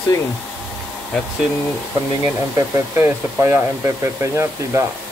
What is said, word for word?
Heatsink pendingin M P P T supaya M P P T nya tidak